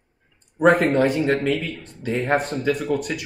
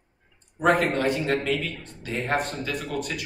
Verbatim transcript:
recognizing that maybe they have some difficult situations.